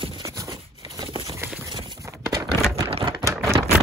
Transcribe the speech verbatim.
(no speech)